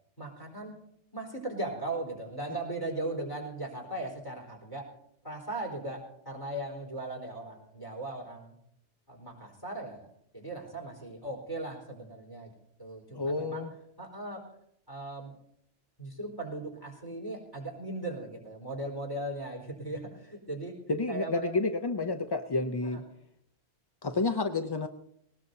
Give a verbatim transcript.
makanan masih terjangkau gitu. Nggak nggak beda jauh dengan Jakarta ya secara harga. Rasa juga karena yang jualan ya orang Jawa, orang Makassar ya. Jadi rasa masih oke okay lah sebenarnya gitu. Cuma oh. memang uh, uh, um, justru penduduk asli ini agak minder gitu model-modelnya gitu ya. Jadi jadi kayak gini kan banyak tuh Kak yang di uh, katanya harga di sana